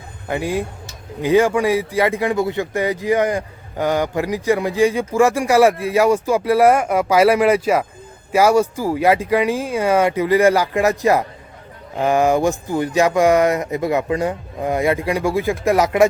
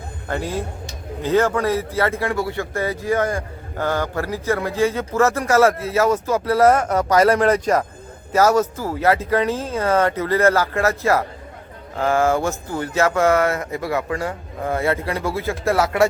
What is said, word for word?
आणि हे आपण या ठिकाणी बघू शकता, जी फर्निचर म्हणजे जे पुरातन काळात या वस्तू आपल्याला पाहायला मिळायच्या त्या वस्तू या ठिकाणी ठेवलेल्या लाकडाच्या वस्तू ज्या हे बघा आपण या ठिकाणी बघू शकता. लाकडाच्या